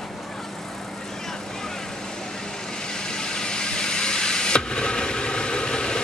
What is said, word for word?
(no speech)